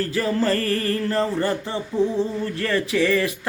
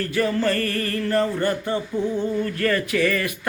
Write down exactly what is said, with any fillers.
నిజమైన వ్రత పూజ చేస్తా